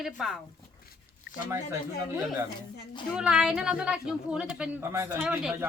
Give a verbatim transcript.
หรือเปล่าทำไมใส่ชุดนักเรียนแบบนี้ดูลายนั่นเราจะลายชมพูน่าจะเป็นใช้วันเด็ก